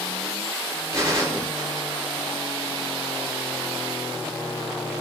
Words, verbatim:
(no speech)